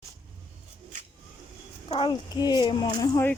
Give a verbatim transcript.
কালকে মনে হয়